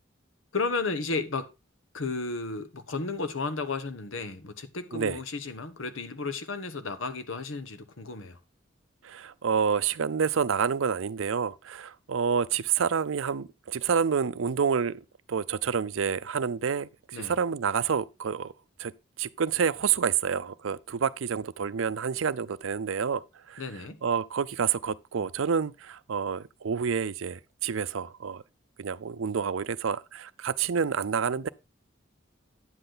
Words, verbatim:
그러면은 이제 막 그 뭐 걷는 거 좋아한다고 하셨는데 뭐 네. 재택근무시지만 그래도 일부러 시간 내서 나가기도 하시는지도 궁금해요. 어 시간 내서 나가는 건 아닌데요. 어 집사람이 한 집사람은 운동을 또 저처럼 이제 하는데 네. 집사람은 나가서 그 저 집 근처에 호수가 있어요. 그 두 바퀴 정도 돌면 한 시간 정도 되는데요. 네네. 어 거기 가서 걷고 저는 어 오후에 이제 집에서 어 그냥 운 운동하고 이래서 같이는 안 나가는데